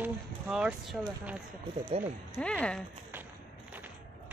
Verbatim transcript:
Horse সব দেখা আছে। কোথায়? তাই নাকি? হ্যাঁ।